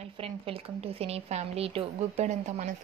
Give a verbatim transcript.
Hi friends, welcome to Cine Family to Guppedantha మనసు